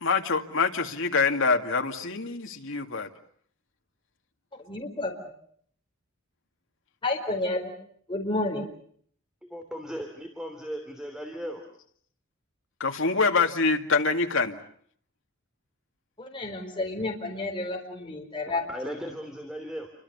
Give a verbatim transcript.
Macho macho sijui kaenda wapi, harusini sijui yuko wapi. Yuko hapa. Hi Konyani, good morning. Nipo mzee, nipo mzee, mzee Galileo. Kafungue basi Tanganyika. Mbona inamsalimia Panyari alafu mimi interrupt? Aelekezwa mzee Galileo.